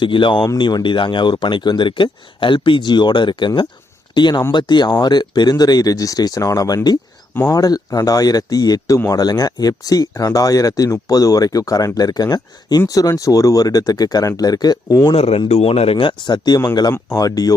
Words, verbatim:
பத்து kilo omni வண்டி தாங்க ஒரு பணிக்கு வந்திருக்கு. எல்பிஜியோட இருக்குங்க. டிஎன் ஐம்பத்தி ஆறு பெருந்துறை ரெஜிஸ்ட்ரேஷனான வண்டி. மாடல் ரெண்டாயிரத்தி எட்டு மாடலுங்க. எஃப்சி ரெண்டாயிரத்தி முப்பது வரைக்கும் கரண்ட்டில் இருக்குங்க. இன்சூரன்ஸ் ஒரு வருடத்துக்கு கரண்ட்டில் இருக்குது. ஓனர் ரெண்டு ஓனருங்க. சத்தியமங்கலம் ஆர்டிஓ.